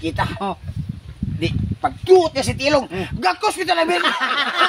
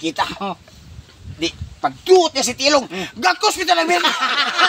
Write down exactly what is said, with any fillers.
kita. Oh. Di pagtuot niya si Tilong, gakos kita namin.